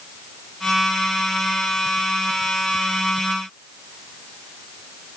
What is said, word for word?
(no speech)